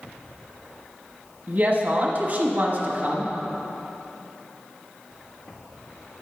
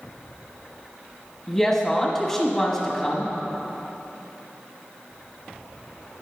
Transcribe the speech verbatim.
Yes, Aunt, if she wants to come.